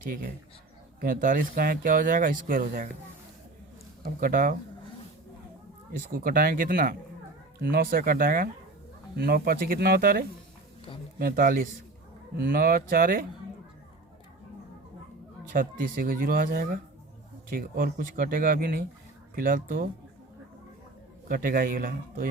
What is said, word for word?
ठीक है, पैंतालीस का है क्या हो जाएगा, स्क्वायर हो जाएगा। अब कटाओ, इसको कटाएंगे कितना, नौ से कटाएगा, नौ पाँच कितना होता है रे पैंतालीस, नौ चारे छत्तीस से जीरो आ जाएगा। ठीक है, और कुछ कटेगा अभी नहीं फिलहाल, तो कटेगा ये वाला। तो